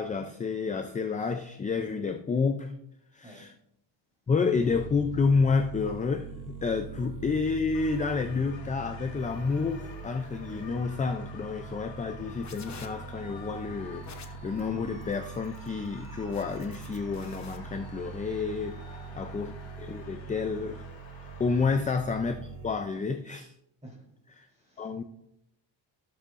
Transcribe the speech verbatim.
assez, assez large. J'ai vu des couples heureux et des couples moins heureux. Euh, tout, et dans les deux cas, avec l'amour, entre guillemets, au centre. Donc, je ne saurais pas dire si c'est une chance quand je vois le, le nombre de personnes qui, tu vois, une fille ou un homme en train de pleurer à cause de tel. Au moins, ça, ça m'est pas arrivé. Donc,